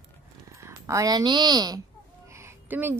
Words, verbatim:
অনানি তুমি